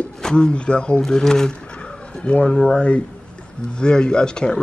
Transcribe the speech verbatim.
screws that hold it in. One right there, you guys can't